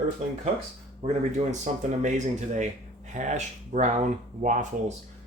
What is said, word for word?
Earthling Cooks. We're going to be doing something amazing today. Hash brown waffles.